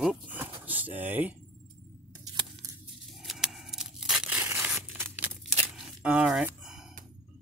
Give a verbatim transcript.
Oop, stay. All right.